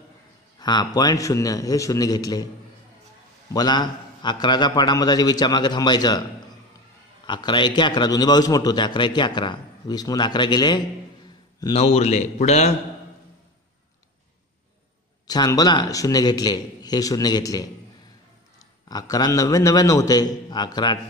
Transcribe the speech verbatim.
हां पॉईंट शून्य हे शून्य घेतले. बोला अकराचा पाडामध्ये वीसच्या मागे थांबायचं. अकरा एके अकरा दोन्ही बावीस मोठं होते. अकरा एके अकरा वीस म्हणून अकरा गेले नऊ उरले. पुढं छान. बोला शून्य घेतले हे शून्य घेतले. अकरा नव्वे नव्याण्णव होते. अकरा